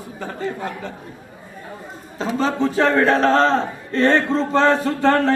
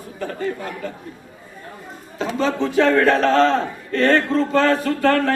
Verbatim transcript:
तंबाखूच्या विड्याला एक रुपया सुद्धा नाही.